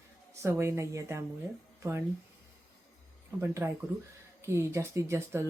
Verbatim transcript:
सवय नाही आहे त्यामुळे. पण आपण ट्राय करू की जास्तीत जास्त